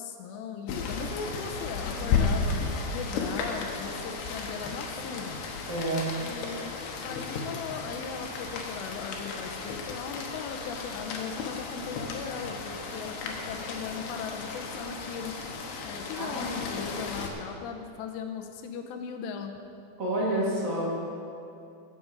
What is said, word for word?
ação. E como se eu fosse ela, acordava, quebrada, não sei o que tinha dela na fuga. Aí, falou, aí ela foi procurar a gente espiritual e falou que a moça estava acompanhando ela, porque ela tinha ficado com ela parada de pensar naquilo. Aí que não, ela para fazer a moça seguir o caminho dela. Olha só.